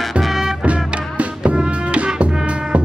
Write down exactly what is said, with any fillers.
(no speech)